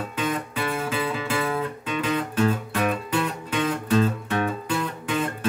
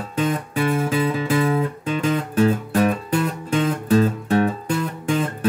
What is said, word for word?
(no speech)